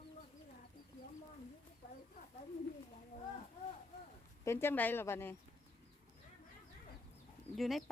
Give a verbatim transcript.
เป็นจังไดล่ะบัดนี้อยู่ใน